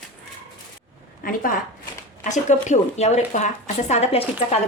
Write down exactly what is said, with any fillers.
आणि पहा असे कप ठेवून यावर पहा असा साधा प्लॅस्टिकचा कागद